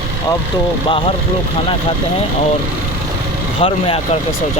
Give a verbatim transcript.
अब तो बाहर लोग खाना खाते हैं और घर में आकर के शौचालय